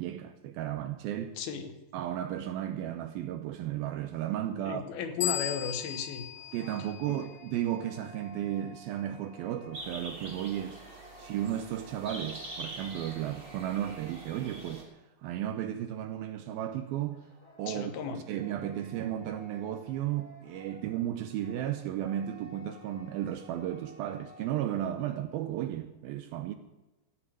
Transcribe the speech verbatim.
Vallecas, de Carabanchel, sí, a una persona que ha nacido pues, en el barrio de Salamanca. En, en Cuna de Oro, sí, sí. Que tampoco digo que esa gente sea mejor que otros, pero a lo que voy es, si uno de estos chavales, por ejemplo, de la zona norte, dice, oye, pues a mí me apetece tomarme un año sabático, o eh, me apetece montar un negocio, eh, tengo muchas ideas y obviamente tú cuentas con el respaldo de tus padres, que no lo veo nada mal tampoco, oye, es familia.